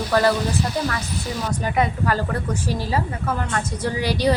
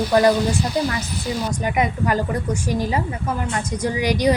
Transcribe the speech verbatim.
কলাগুলোর সাথে মাছের মশলাটা একটু ভালো করে কষিয়ে নিলাম। দেখো আমার মাছের ঝোল রেডি হয়ে